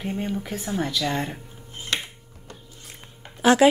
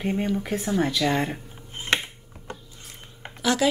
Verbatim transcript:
थे में मुख्य समाचार। आकाश